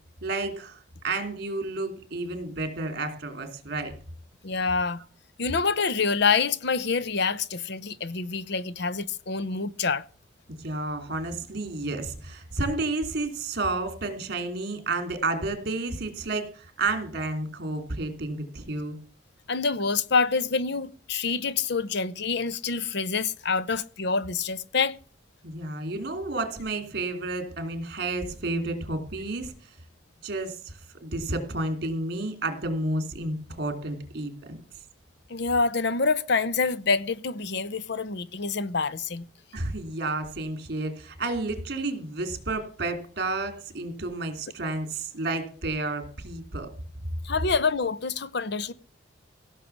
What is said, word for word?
Like, and you look even better afterwards, right? Yeah. You know what I realized? My hair reacts differently every week, like it has its own mood chart. Yeah, honestly, yes. Some days it's soft and shiny, and the other days it's like, I'm done cooperating with you. And the worst part is when you treat it so gently and still freezes out of pure disrespect. Yeah, you know what's my favorite? I mean, hair's favorite hobby is just f- disappointing me at the most important events. Yeah, the number of times I've begged it to behave before a meeting is embarrassing. Yeah, same here. I literally whisper pep talks into my strands like they are people. Have you ever noticed how condition